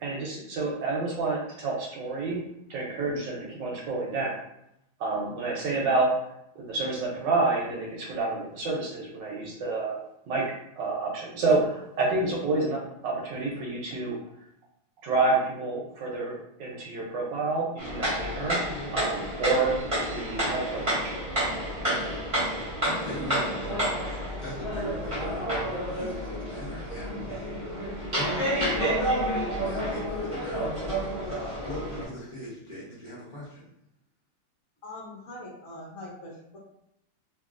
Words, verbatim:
And it just, so I almost want to tell a story to encourage them to keep on scrolling down. Um, when I say about the services I provide, then they can scroll down to the services when I use the mic uh, option. So I think there's always an opportunity for you to drive people further into your profile using that paper um, or the multiple function. Um, hi, uh, hi, Chris.